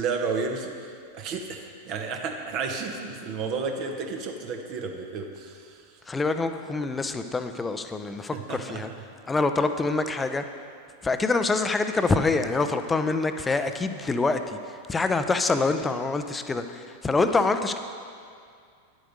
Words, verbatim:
لعبه ويمشي اكيد يعني احنا عايشين في الموضوع ده كده، انت اكيد شفت ده كتير قبل كده. خلي بالك ممكن اكون من الناس اللي بتعمل كده اصلا، لان افكر فيها انا لو طلبت منك حاجه فاكيد انا مش عايز الحاجه دي كرفاهيه، يعني لو طلبتها منك فهي اكيد دلوقتي في حاجه هتحصل لو انت ما عملتش كده، فلو انت ما عملتش